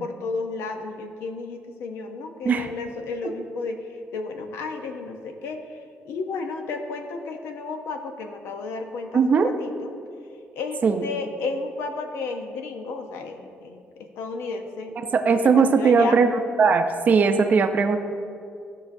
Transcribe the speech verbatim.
por todos lados. Yo, ¿quién es este señor, no? Que es el, el obispo de, de Buenos Aires y no sé qué. Y bueno, te cuento que este nuevo papa, que me acabo de dar cuenta hace un uh-huh. ratito, este sí. es un papa que es gringo, o sea, es, es estadounidense. Eso, eso justo te iba a preguntar, sí, eso te iba a preguntar.